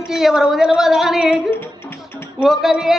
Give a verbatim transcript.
ఎవరు తెలవదాని ఒకవే